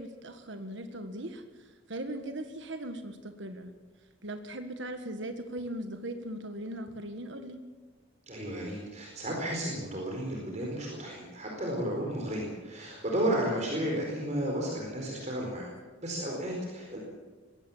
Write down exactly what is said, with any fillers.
بتتأخر من غير توضيح غالبا كده في حاجة مش مستقرة. لو تحب تعرف ازاي تقيم مصداقية المطورين العقاريين قولي. أيوه يا ريت، ساعات باحس إن المطورين الجداد مش واضحين حتى لو العروض مغرية، بدور على المشاريع القديمة وأسأل الناس اشتغلوا معاهم، بس أوقات